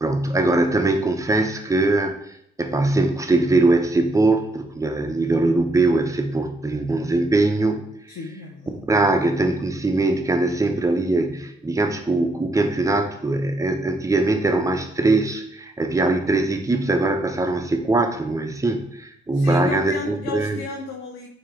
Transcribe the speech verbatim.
Pronto, agora também confesso que epá, sempre gostei de ver o F C Porto, porque a nível europeu o F C Porto tem um bom desempenho. Sim, é. O Braga tenho conhecimento que anda sempre ali, digamos que o, o campeonato antigamente eram mais três, havia ali três equipes, agora passaram a ser quatro, não é assim? O Sim, Braga anda eles, sempre. eles tentam ali